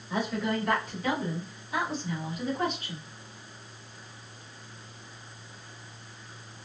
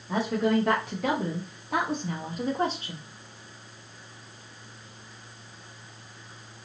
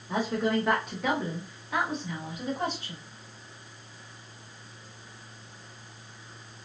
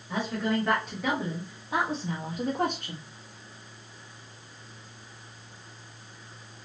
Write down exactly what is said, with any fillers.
As for going back to Dublin, that was now out of the question.